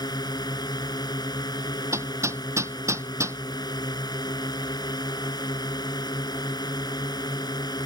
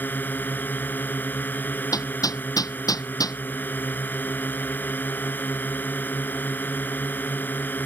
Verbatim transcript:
(no speech)